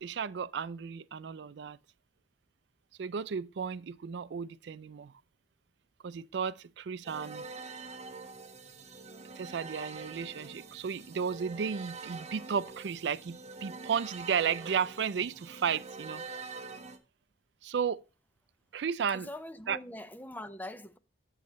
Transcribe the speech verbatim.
They sha got angry and all of that. So it got to a point he could not hold it anymore because he thought Chris and Tessa they are in a relationship. So he, there was a day he, he beat up Chris, like he, he punched the guy, like they are friends. They used to fight, you know. So Chris and It's always that, been a woman that is